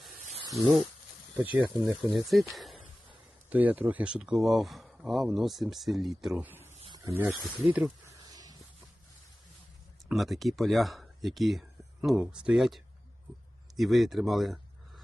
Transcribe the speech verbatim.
Ну, по-чесному не фунгицид, то я трохи шуткував, а вносимо селітру. Аміачну селітру на такі поля, які ну, стоять і витримали